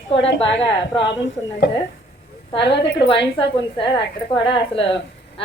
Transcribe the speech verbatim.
కూడా బాగా ప్రాబ్లమ్స్ ఉన్నాయి సార్. తర్వాత ఇక్కడ వైన్ షాప్ ఉంది సార్, అక్కడ కూడా అసలు